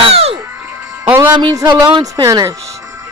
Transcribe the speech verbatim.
Hola means hello in Spanish.